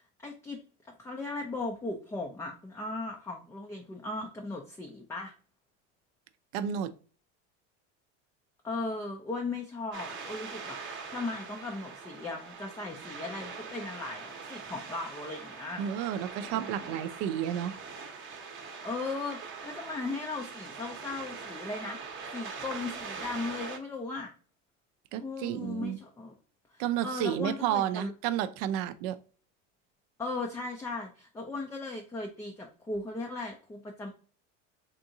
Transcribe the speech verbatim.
ไอ้กิฟเขาเรียกอะไรโบว์ผูกผมอ่ะคุณอ้อของโรงเรียนคุณอ้อกำหนดสีปะกำหนดเอออ้วนไม่ชอบอ้วนรู้สึกว่าทำไมต้องกำหนดสีอ่ะมันจะใส่สีอะไรก็เป็นอะไรสีของเราอะไรอย่างเงี้ย เออเราก็ชอบหลากหลายสีอะเนาะเออแล้วจะมาให้เราสีเศร้าๆสีอะไรนะสีกรมสีดำเลยก็ไม่รู้อ่ะก็อืจริงมไม่ชอบกำหนเออดสีแล้วอ้วนไม่พอก็เลยนะกำหนดขนาดด้วยเออใช่ใช่แล้วอ้วนก็เลยเคยตีกับครูเขาเรียกอะไรครูประจำ